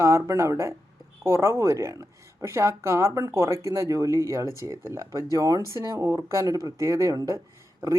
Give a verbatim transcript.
Carbon അവിടെ കുറവ് വരികയാണ്. പക്ഷേ ആ കാർബൺ കുറയ്ക്കുന്ന ജോലി ഇയാൾ ചെയ്യത്തില്ല. അപ്പോൾ ജോൺസിന് ഓർക്കാനൊരു പ്രത്യേകതയുണ്ട്.